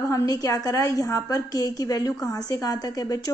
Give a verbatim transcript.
अब हमने क्या करा, यहाँ पर k की वैल्यू कहाँ से कहाँ तक है बच्चों,